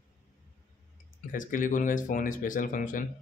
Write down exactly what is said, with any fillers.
guys के लिए कौन guys phone special function